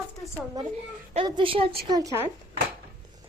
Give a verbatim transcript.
hafta sonları ya da dışarı çıkarken